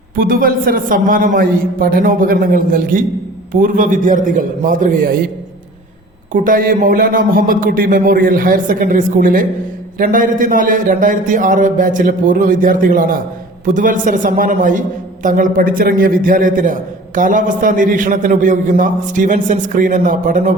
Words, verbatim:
പുതുവത്സര സമ്മാനമായി പഠനോപകരണങ്ങൾ നൽകി പൂർവ്വ വിദ്യാർത്ഥികൾ മാതൃകയായി. കൂട്ടായി മൗലാന മുഹമ്മദ് കുട്ടി മെമ്മോറിയൽ ഹയർ സെക്കൻഡറി സ്കൂളിലെ രണ്ടായിരത്തി നാല് രണ്ടായിരത്തി ആറ് ബാച്ചിലെ പൂർവ്വ വിദ്യാർത്ഥികളാണ് പുതുവത്സര സമ്മാനമായി തങ്ങൾ പഠിച്ചിറങ്ങിയ വിദ്യാലയത്തിന് കാലാവസ്ഥാ നിരീക്ഷണത്തിന് ഉപയോഗിക്കുന്ന സ്റ്റീവൻസൺ സ്ക്രീൻ എന്ന പഠനോപകരണം